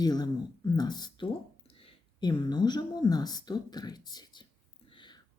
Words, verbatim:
ділимо на сто і множимо на сто тридцять.